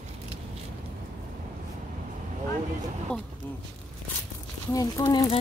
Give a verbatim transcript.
Oh. Yan, kunin